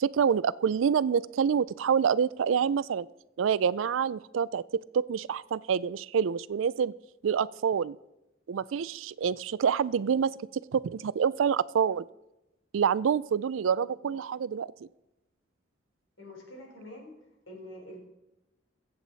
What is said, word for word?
فكرة ونبقى كلنا بنتكلم وتتحول لقضية رأي عام مثلا، ان هو يا جماعة المحتوى بتاع التيك توك مش احسن حاجة، مش حلو، مش مناسب للاطفال. ومفيش، انت مش هتلاقي حد كبير ماسك التيك توك، انت هتلاقيهم فعلا اطفال اللي عندهم فضول يجربوا كل حاجة دلوقتي. المشكلة كمان ان